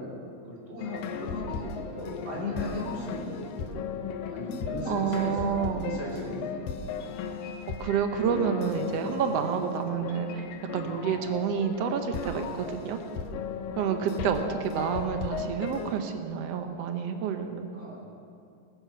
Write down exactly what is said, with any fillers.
어. 어, 그래요? 그러면은 이제 한 번 망하고 나면은 약간 요리에 정이 떨어질 때가 있거든요. 그러면 그때 어떻게 마음을 다시 회복할 수 있나요? 많이 해보려면.